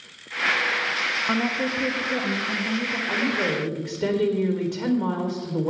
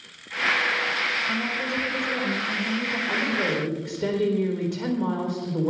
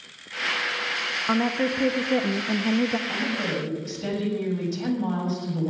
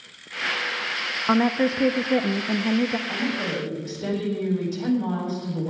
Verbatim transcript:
On that first page is written, and Henry Jackson extending nearly ten miles to the